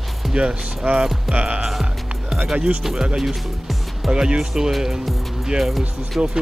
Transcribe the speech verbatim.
Yes, uh, uh, I got used to it. I got used to it. I got used to it, and yeah, it, was, it still feels.